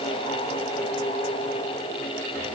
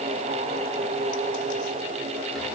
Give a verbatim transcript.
(no speech)